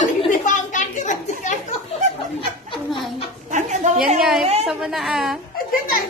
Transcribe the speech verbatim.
Yan nga, sa mo na ah.